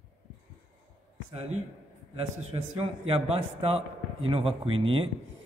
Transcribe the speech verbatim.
Salut, l'association Yabasta Innova Queenie